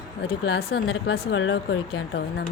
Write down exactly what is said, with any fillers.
ഒരു ഗ്ലാസ് ഒന്നര ഗ്ലാസ് വെള്ളമൊക്കെ ഒഴിക്കാം കേട്ടോ.